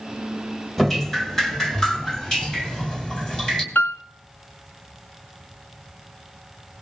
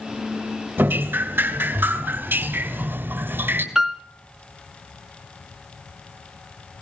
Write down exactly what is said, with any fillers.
(no speech)